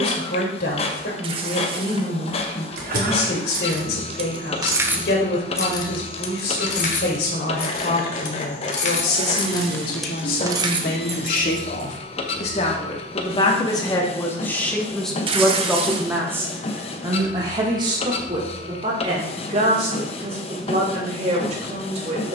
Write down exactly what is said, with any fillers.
It's a breakdown of frequency of any mood and ghostly experience at the gatehouse, together with Carmen's grief-stricken face when I had parted from her, the obsessing memories which I so made him shake off. He staggered, but the back of his head was a shapeless, blood-dotted mass, and a heavy stock whip, the butt end, ghastly, because of the blood and hair which clung to it.